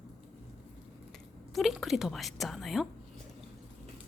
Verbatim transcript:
뿌링클이 더 맛있지 않아요?